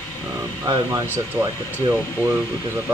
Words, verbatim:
Um, I had mine set to like a teal blue because I thought